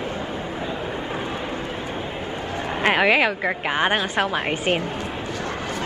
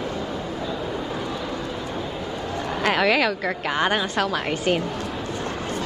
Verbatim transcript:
誒，我而家有腳架，等我收埋佢先。